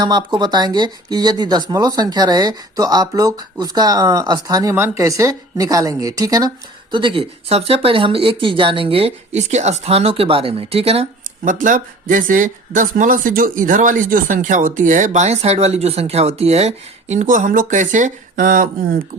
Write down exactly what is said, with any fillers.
हम आपको बताएंगे कि यदि दशमलव संख्या रहे तो आप लोग उसका स्थानीय मान कैसे निकालेंगे, ठीक है ना। तो देखिए सबसे पहले हम एक चीज जानेंगे इसके स्थानों के बारे में, ठीक है ना। मतलब जैसे दशमलव से जो इधर वाली जो संख्या होती है, बाएं साइड वाली जो संख्या होती है, इनको हम लोग कैसे आ,